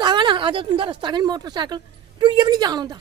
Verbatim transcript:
रस्ता वा ना आदे तुंदा रस्ता भी मोटरसाइकिल टुरिए भी नहीं जान होंदा